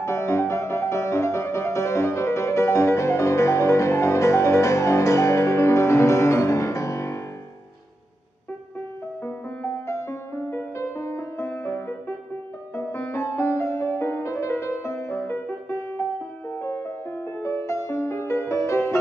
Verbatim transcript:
(no speech)